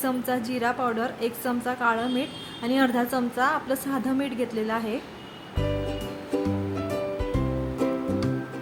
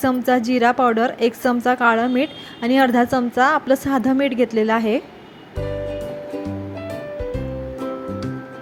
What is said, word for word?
चमचा जिरा पावडर, एक चमचा काळं मीठ आणि अर्धा चमचा आपलं साधं मीठ घेतलेलं आहे।